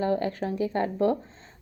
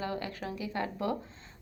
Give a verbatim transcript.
লাউ একসঙ্গে কাটবো।